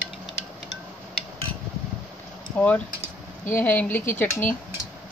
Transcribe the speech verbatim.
और ये है इमली की चटनी।